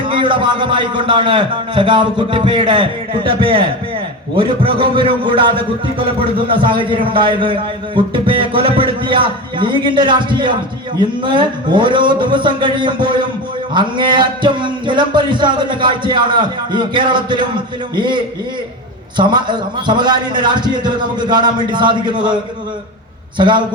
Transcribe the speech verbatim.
യുടെ ഭാഗമായിക്കൊണ്ടാണ് സഖാവ് കുട്ടിപ്പയുടെ കുട്ടപ്പയെ ഒരു പ്രകോപനവും കൂടാതെ കുത്തി കൊലപ്പെടുത്തുന്ന സാഹചര്യം ഉണ്ടായത്. കുട്ടിപ്പയെ കൊലപ്പെടുത്തിയ ലീഗിന്റെ രാഷ്ട്രീയം ഇന്ന് ഓരോ ദിവസം കഴിയുമ്പോഴും അങ്ങേയറ്റം നിലംപരിശാകുന്ന കാഴ്ചയാണ് ഈ കേരളത്തിലും ഈ സമകാലീന രാഷ്ട്രീയത്തിലും നമുക്ക് കാണാൻ വേണ്ടി സാധിക്കുന്നത്. സഖാവ്